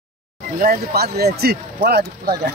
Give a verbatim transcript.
原来是八十年去，我俩就不大干。